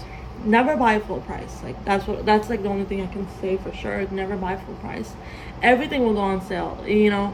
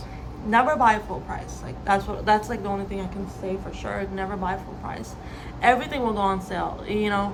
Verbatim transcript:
Never buy full price. Like that's what that's like the only thing I can say for sure. Never buy full price. Everything will go on sale, you know.